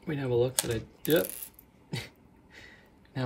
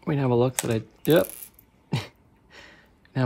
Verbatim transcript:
We can have a look that I, yep.